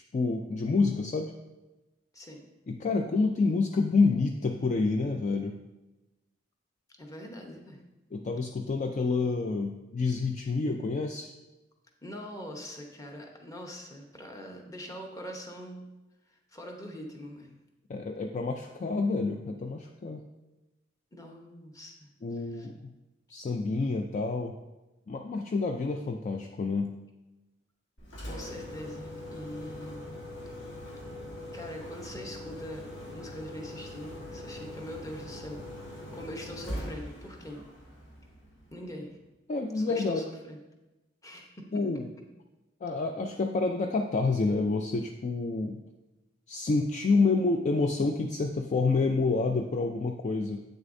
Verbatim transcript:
tipo, de música, sabe? Sim. E, cara, como tem música bonita por aí, né, velho? É verdade, velho. Eu tava escutando aquela Desritmia, conhece? Nossa, cara. Nossa, pra deixar o coração fora do ritmo, velho. É, é pra machucar, velho. É pra machucar. Nossa. O sambinha e tal. Ma- Martinho da Vila é fantástico, né? Com certeza. E, cara, quando você escuta músicas desse estilo, você fica, meu Deus do céu, como eu estou sofrendo. Por quê? Ninguém. É Só estou verdade. sofrendo. Tipo, a- a- acho que é a parada da catarse, né? Você, tipo, sentir uma emo- emoção que de certa forma é emulada por alguma coisa.